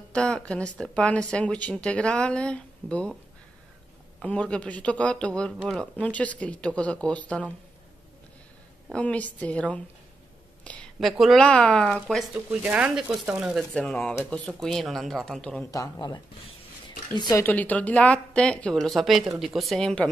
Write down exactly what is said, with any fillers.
Pane sandwich integrale, boh, hamburger prosciutto cotto, non c'è scritto cosa costano, è un mistero. Beh, quello là, questo qui grande costa uno e zero nove, questo qui non andrà tanto lontano, vabbè. Il solito litro di latte, che voi lo sapete, lo dico sempre,